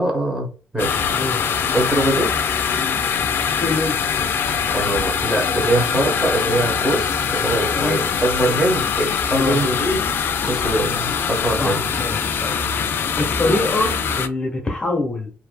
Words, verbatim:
아, 아, 네. 몇 킬로미터? Kalau nggak gede horor, kalau gede aku, teleponnya gitu. Kalau ini betul, teleponnya. الطريقة اللي بتحول